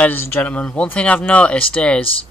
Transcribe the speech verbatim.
Ladies and gentlemen, one thing I've noticed is